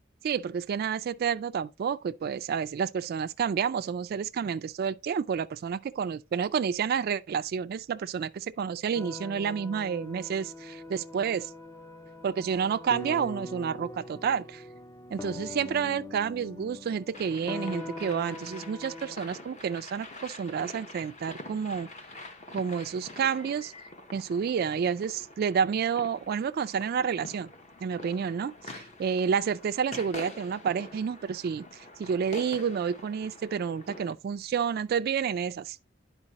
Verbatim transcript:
Sí, porque es que nada es eterno tampoco y pues a veces las personas cambiamos, somos seres cambiantes todo el tiempo. La persona que conoce, bueno, cuando inician las relaciones, la persona que se conoce al inicio no es la misma de meses después, porque si uno no cambia, uno es una roca total. Entonces siempre va a haber cambios, gustos, gente que viene, gente que va. Entonces muchas personas como que no están acostumbradas a enfrentar como, como esos cambios en su vida y a veces les da miedo, bueno, cuando están en una relación, en mi opinión, ¿no? Eh, la certeza, la seguridad de tener una pareja, y no, pero si, si yo le digo y me voy con este, pero resulta que no funciona, entonces viven en esas.